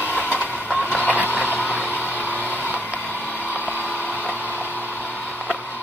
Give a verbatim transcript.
(no speech)